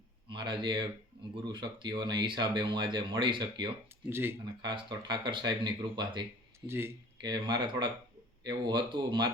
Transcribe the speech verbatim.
મારા જે ગુરુ શક્તિઓના હિસાબે હું આજે મળી શક્યો જી અને ખાસ તો ઠાકર સાહેબની કૃપાથી જી કે મારે થોડાક એવું હતું